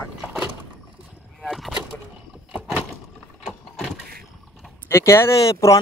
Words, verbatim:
ये कह रहे पुराना